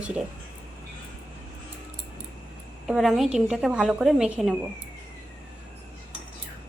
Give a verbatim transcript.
চিড়ে। এবার আমি ডিমটাকে ভালো করে মেখে নেব।